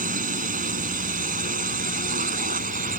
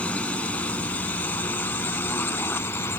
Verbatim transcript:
(no speech)